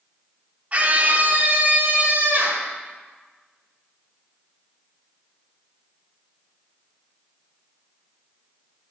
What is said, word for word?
(no speech)